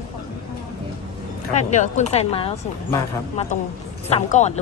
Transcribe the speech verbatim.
แต่เดี๋ยวคุณแซนมาแล้วสิมาครับมาตรงสามก่อน